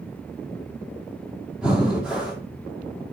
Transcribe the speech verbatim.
(no speech)